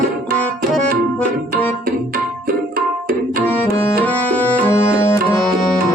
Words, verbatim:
(no speech)